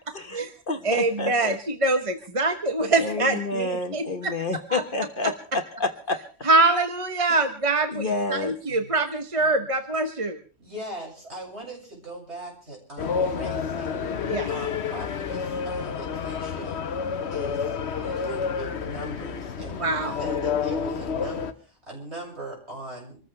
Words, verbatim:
Amen. She knows exactly what that means. Amen. Hallelujah. God, we yes. thank you. Prophet Sherb, God bless you. Yes, I wanted to go back to um, oh, Tracy. Yeah. Um, Prophetess uh, Lakeisha is good with numbers. And wow. That there was a, num a number on